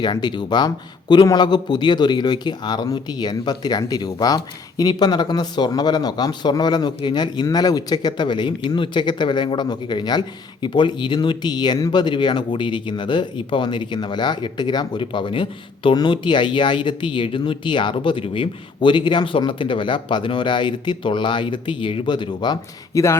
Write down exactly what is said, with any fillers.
രണ്ട് രൂപ. കുരുമുളക് പുതിയതൊരു കിലോയ്ക്ക് അറുന്നൂറ്റി എൺപത്തി രണ്ട് രൂപ. ഇനിയിപ്പോൾ നടക്കുന്ന സ്വർണ്ണവില നോക്കാം. സ്വർണ്ണവില നോക്കിക്കഴിഞ്ഞാൽ ഇന്നലെ ഉച്ചക്കത്തെ വിലയും ഇന്ന് ഉച്ചക്കത്തെ വിലയും കൂടെ നോക്കിക്കഴിഞ്ഞാൽ ഇപ്പോൾ ഇരുന്നൂറ്റി എൺപത് രൂപയാണ് കൂടിയിരിക്കുന്നത്. ഇപ്പോൾ വന്നിരിക്കുന്ന വില എട്ട് ഗ്രാം ഒരു പവന് തൊണ്ണൂറ്റി അയ്യായിരത്തി എഴുന്നൂറ്റി അറുപത് രൂപയും ഒരു ഗ്രാം സ്വർണ്ണത്തിൻ്റെ വില പതിനോരായിരത്തി തൊള്ളായിരത്തി എഴുപത് രൂപ. ഇതാണ്